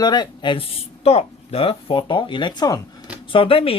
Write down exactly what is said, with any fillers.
and stop the photoelectron. So that means